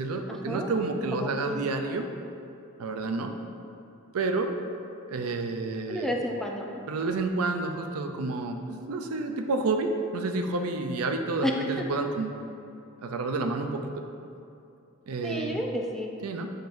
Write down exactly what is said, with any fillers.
Porque no es Ajá. como que los haga diario, la verdad no, pero, De eh, vez en cuando. pero de vez en cuando, justo como, pues, no sé, tipo hobby, no sé si hobby y hábito de repente se puedan como agarrar de la mano un poquito. Sí, yo Eh, digo que sí. sí, ¿no?